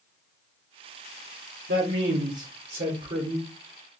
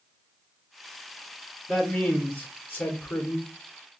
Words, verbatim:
"That means," said Prudden.